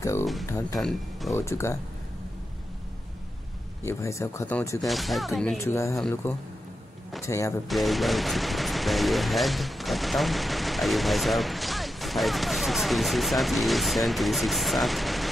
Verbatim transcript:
ठन ठन हो चुका है। ये भाई साहब खत्म हो चुका है, फाइव किल मिल चुका है हम लोग को। अच्छा यहाँ पे प्ले ये हेड खत्म। आइए भाई साहब फाइव सिक्स किल के साथ, ये सेवन किल के साथ